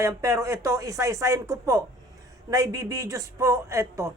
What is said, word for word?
Pero ito, isa-isahin ko po. Naibibidyo's po ito.